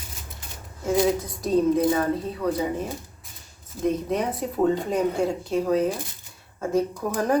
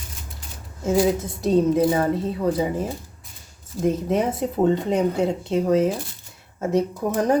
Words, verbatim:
ਇਹਦੇ ਵਿੱਚ ਸਟੀਮ ਦੇ ਨਾਲ ਹੀ ਹੋ ਜਾਣੇ ਆ। ਦੇਖਦੇ ਹਾਂ, ਅਸੀਂ ਫੁੱਲ ਫਲੇਮ ਤੇ ਰੱਖੇ ਹੋਏ ਆ। ਆ ਦੇਖੋ ਹੈ ਨਾ